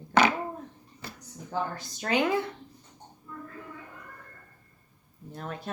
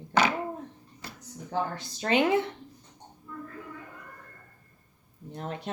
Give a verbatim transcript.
go. So we've got our string. Now I count